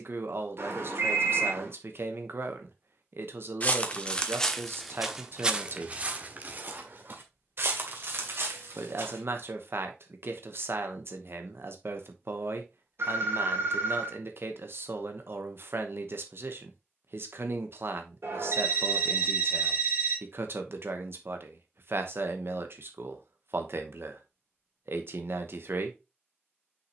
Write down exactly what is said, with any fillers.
grew older, his trait of silence became ingrown. It was a lord who was just as tight eternity. But as a matter of fact, the gift of silence in him, as both a boy and man, did not indicate a sullen or unfriendly disposition. His cunning plan is set forth in detail. He cut up the dragon's body. Professor in military school, Fontainebleau, eighteen ninety-three.